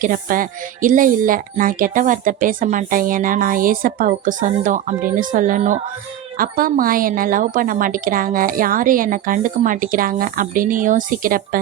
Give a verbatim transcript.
நிற்கிறப்ப, இல்லை இல்லை நான் கெட்ட வார்த்தை பேச மாட்டேன், ஏன்னா நான் ஏசப்பாவுக்கு சொந்தம் அப்படின்னு சொல்லணும். அப்பா அம்மா என்னை லவ் பண்ண மாட்டேங்கிறாங்க, யாரும் என்னை கண்டுக்க மாட்டேங்கிறாங்க அப்படின்னு யோசிக்கிறப்ப